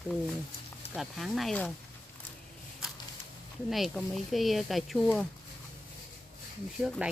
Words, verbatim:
từ cả tháng nay rồi. Chỗ này có mấy cây cà chua hôm trước đánh